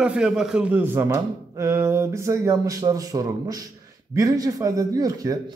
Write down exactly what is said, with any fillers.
Grafiğe bakıldığı zaman e, bize yanlışları sorulmuş. Birinci ifade diyor ki